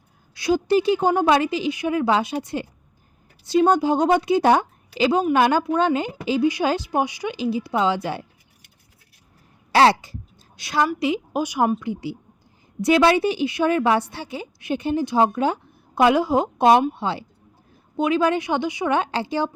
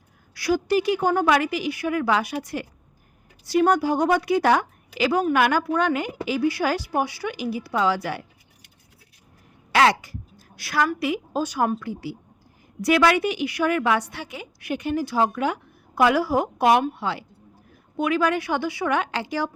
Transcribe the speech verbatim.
সত্যি কি কোনো বাড়িতে ঈশ্বরের বাস আছে? শ্রীমদ্ ভগবদ গীতা এবং নানা পুরাণে এই বিষয়ে স্পষ্ট ইঙ্গিত পাওয়া যায়। এক, শান্তি ও সম্প্রীতি। যে বাড়িতে ঈশ্বরের বাস থাকে সেখানে ঝগড়া কলহ কম হয়। পরিবারের সদস্যরা একে অপর